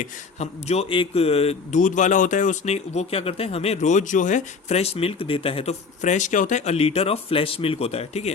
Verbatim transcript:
हम जो एक दूध वाला होता है उसने वो क्या करता है, हमें रोज जो है फ्रेश मिल्क देता है। तो फ्रेश क्या होता है, अ लीटर ऑफ फ्रेश मिल्क होता है, ठीक है।